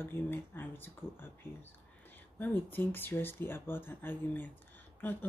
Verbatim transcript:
argument and rhetorical abuse. When we think seriously about an argument, not